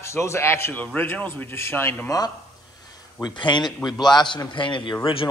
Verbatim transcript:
Those are actually the originals. We just shined them up. We painted, we blasted and painted the original.